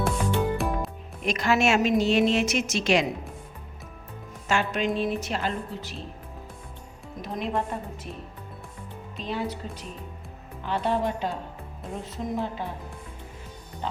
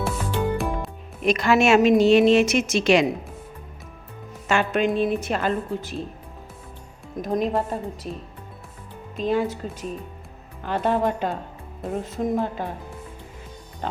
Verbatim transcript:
এখানে আমি নিয়ে নিয়েছি চিকেন, তারপরে নিয়ে নিচ্ছি আলু কুচি, ধনে পাতা কুচি, পেঁয়াজ কুচি, আদা বাটা, রসুন বাটা,